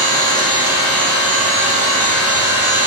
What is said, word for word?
(no speech)